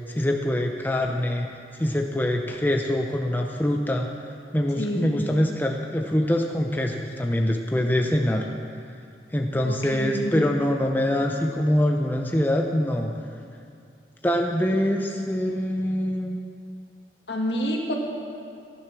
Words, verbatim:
si se puede carne, si se puede queso con una fruta. Me, sí. me gusta mezclar frutas con queso también después de cenar. Entonces, okay. pero no, no me da así como alguna ansiedad, no. Tal vez... Eh... A mí...